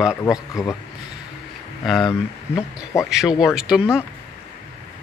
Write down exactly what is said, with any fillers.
about the rocker cover. Um, not quite sure why it's done that.